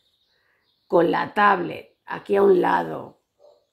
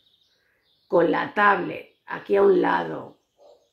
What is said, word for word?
con la tablet aquí a un lado